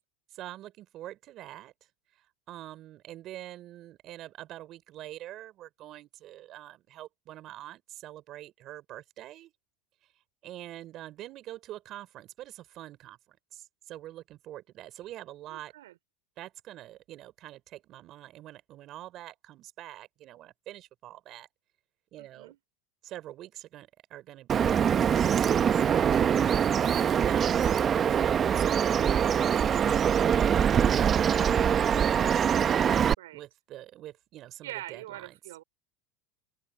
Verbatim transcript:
So, I'm looking forward to that. Um, and then in a about a week later, we're going to, um, help one of my aunts celebrate her birthday, and, uh, then we go to a conference, but it's a fun conference, so we're looking forward to that. So, we have a Oh, lot good. that's gonna, you know, kinda take my mind and when I when all that comes back, you know, when I finish with all that, you know, Mhm. several weeks are gonna are gonna be interesting, so yeah. Right. With the with, you know, some of the Yeah, you wanna deadlines. feel